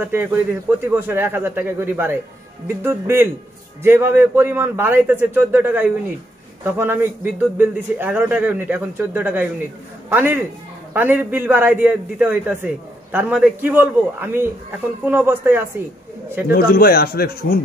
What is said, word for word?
টাকা করে দিয়েছে, প্রতি বছর এক হাজার টাকা করে বাড়ে। বিদ্যুৎ বিল যেভাবে পরিমাণ বাড়াইতেছে চোদ্দ টাকা ইউনিট, তখন আমি বিদ্যুৎ বিল দিছি এগারো টাকা ইউনিট, এখন চোদ্দ টাকা ইউনিট। পানির পানির বিল বাড়াই দিয়ে দিতে হইতাছে। তার মধ্যে কি বলবো আমি এখন কোন অবস্থায় আছি সেটা। ভাই আসলে শুন